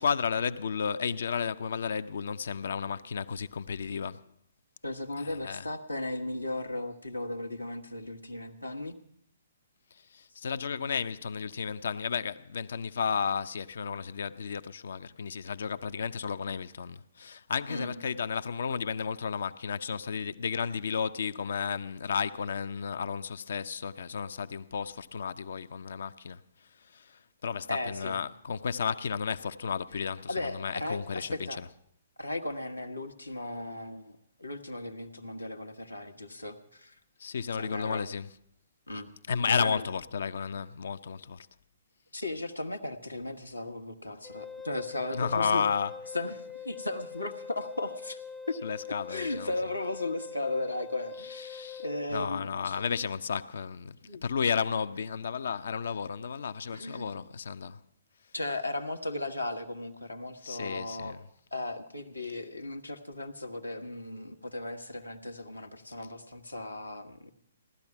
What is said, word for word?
squadra la Red Bull e in generale come va la Red Bull non sembra una macchina così competitiva. Cioè, secondo te Eh, Verstappen è il miglior pilota praticamente degli ultimi vent'anni? Se la gioca con Hamilton negli ultimi vent'anni, vabbè, che vent'anni fa sì, è più o meno quando si è ritirato Schumacher, quindi sì, se la gioca praticamente solo con Hamilton. Anche se per carità nella Formula uno dipende molto dalla macchina, ci sono stati dei, dei grandi piloti come mm, Raikkonen, Alonso stesso, che sono stati un po' sfortunati poi con le macchine. Però Eh Verstappen sì. eh, con questa macchina non è fortunato più di tanto, secondo Vabbè, me, e Rai- comunque riesce a vincere. aspetta, Raikkonen è l'ultimo l'ultimo che ha vinto un mondiale con la Ferrari, giusto? Sì, se non Se non ricordo male, sì. erro. Mm. Eh, ma era molto forte Raikkonen, eh, molto molto forte. Sì, certo, a me caratterialmente stava proprio sul cazzo. Cioè, stava proprio su... Ah, Stava, stava proprio... sulle scatole, diciamo, stava sì. proprio sulle scatole, Raikkonen. No, no, Ehm, a me piaceva un sacco. Per lui era un hobby, andava là, era un lavoro, andava là, faceva il suo lavoro e se ne andava. Cioè, era molto glaciale comunque, era Sì, sì. molto... eh, quindi in un certo senso pote- mh, poteva essere frainteso come una persona abbastanza